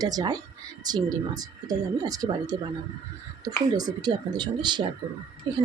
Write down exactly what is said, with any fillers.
দিকটা যায় চিংড়ি মাছ। এটাই আমি আজকে বাড়িতে বানাবো। তো ফুল রেসিপিটি আপনাদের সঙ্গে শেয়ার করব। এখানে